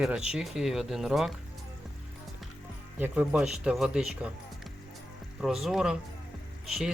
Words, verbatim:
Рачихи і один рак. Як ви бачите, водичка прозора, чиста.